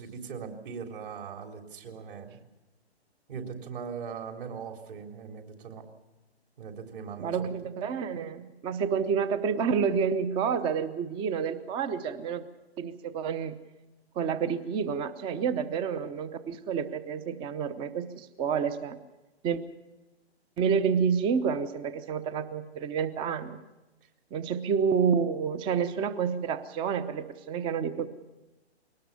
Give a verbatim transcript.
servizio una birra a lezione. Io ho detto, ma almeno offri, e mi ha detto no, me l'ha detto mia mamma, Ma lo insomma. credo bene. Ma se continuate a privarlo di ogni cosa, del budino, del porridge, almeno inizio con, con l'aperitivo. Ma cioè, io davvero non, non capisco le pretese che hanno ormai queste scuole. Cioè, duemilaventicinque mi sembra che siamo tornati indietro di vent'anni. Non c'è più, cioè, nessuna considerazione per le persone che hanno dei problemi